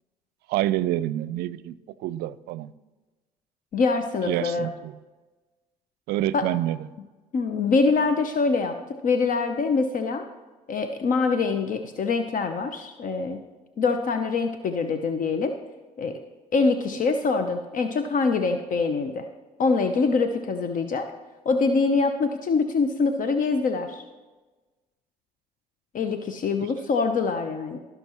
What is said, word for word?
ailelerine, ne bileyim okulda falan, Diğer diğer sınıflara. sınıflara, Ba öğretmenlere. Hımm, verilerde şöyle yaptık. Verilerde mesela, eee, mavi rengi, işte, renkler var. Eee, dört tane renk belirledin diyelim. Eee, elli kişiye sordun. En çok hangi renk beğenildi? Onunla ilgili grafik hazırlayacak. O dediğini yapmak için bütün sınıfları gezdiler. elli kişiyi bulup sordular yani.